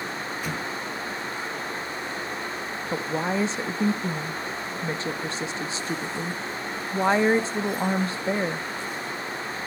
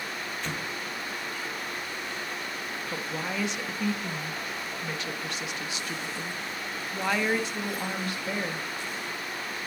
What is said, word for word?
But why is it weeping? Mitchell persisted stupidly. Why are its little arms bare?